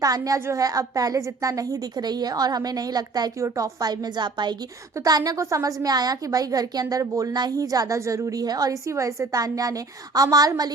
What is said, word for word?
तान्या जो है अब पहले जितना नहीं दिख रही है और हमें नहीं लगता है कि वो टॉप फाइव में जा पाएगी। तो तान्या को समझ में आया कि भाई घर के अंदर बोलना ही ज़्यादा ज़रूरी है और इसी वजह से तान्या ने अमाल मलिक